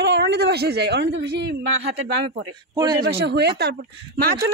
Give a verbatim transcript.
অরণ্যতে ভাসে যায়, অরণ্যতে ভাসে মা হাতের বামে পড়ে, পড়ে ভাসা হয়ে তারপর মা চলে